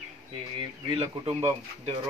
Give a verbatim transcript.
ఈ వీళ్ళ కుటుంబం